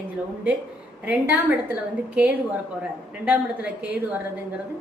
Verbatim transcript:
இதுல உண்டு. ரெண்டாம் இடத்துல வந்து கேது வர போறாரு. ரெண்டாம் இடத்துல கேது வர்றதுங்கிறது